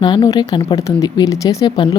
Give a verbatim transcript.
నానూరే కనపడుతుంది వీళ్ళు చేసే పనులు